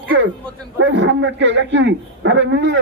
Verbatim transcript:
সম্রাটকে একই ভাবে মিলিয়ে